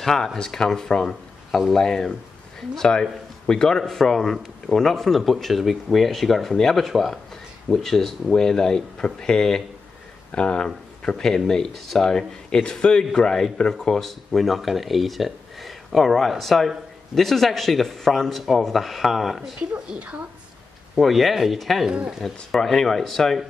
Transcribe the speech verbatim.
heart has come from a lamb. So we got it from, well, not from the butchers, we, we actually got it from the abattoir, which is where they prepare um, prepare meat. So it's food grade, but of course we're not going to eat it. Alright, so this is actually the front of the heart. Do people eat hearts? Well, yeah, you can. It's, right, anyway, so